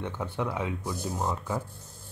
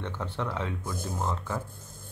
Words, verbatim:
the cursor, I will put the marker.